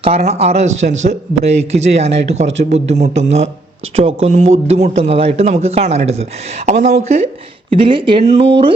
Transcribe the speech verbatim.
കാരണം ആ resistance break ചെയ്യാനായിട്ട് കുറച്ച് ബുദ്ധിമുട്ടുന്ന സ്റ്റോക്കൊന്നും ബുദ്ധിമുട്ടുന്നതായിട്ട് നമുക്ക് കാണാനായിട്ട് സാധിക്കും. അപ്പോൾ നമുക്ക് ഇതിൽ എണ്ണൂറ്